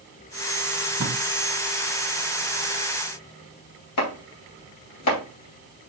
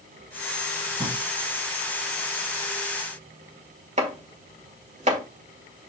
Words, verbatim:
(no speech)